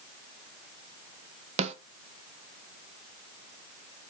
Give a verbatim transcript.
(no speech)